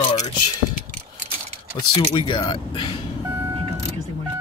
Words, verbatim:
Let's see what we got.